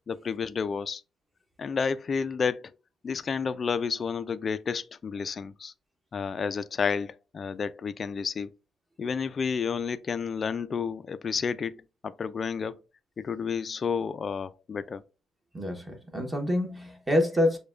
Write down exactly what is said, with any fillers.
the previous day was. And I feel that this kind of love is one of the greatest blessings uh, as a child uh, that we can receive. Even if we only can learn to appreciate it after growing up, it would be so uh, better. That's right. And something else that